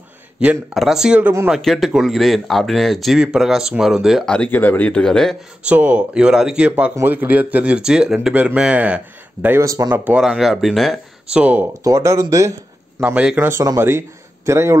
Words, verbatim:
என் ரசிகர்களிடமும் நான் கேட்டுக்கொள்கிறேன் அப்படின்னு ஜிவி பிரகாஷ்குமார் வந்து அறிக்கையில் வெளியிட்டிருக்காரு. ஸோ இவர் அறிக்கையை பார்க்கும்போது கிளியர் தெரிஞ்சிருச்சு ரெண்டு பேருமே டைவர்ஸ் பண்ண போகிறாங்க அப்படின்னு. ஸோ தொடர்ந்து நம்ம ஏற்கனவே சொன்ன மாதிரி திரையுலக